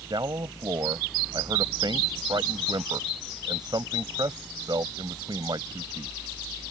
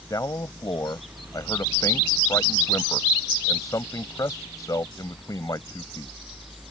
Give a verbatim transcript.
Down on the floor, I heard a faint, frightened whimper, and something pressed itself in between my two feet.